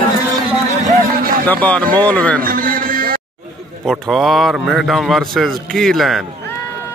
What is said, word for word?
दबान मोलवेन पुठार madam versus कीलैन।